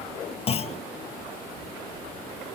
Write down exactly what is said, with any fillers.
(no speech)